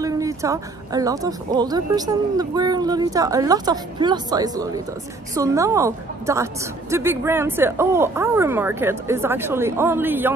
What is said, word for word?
Lolita, a lot of older person wearing Lolita, a lot of plus size Lolitas. So now that the big brands say, oh, our market is actually only young